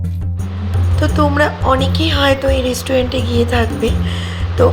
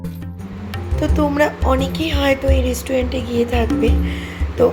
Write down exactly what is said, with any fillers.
তো তোমরা অনেকেই হয়তো এই রেস্টুরেন্টে গিয়ে থাকবে, তো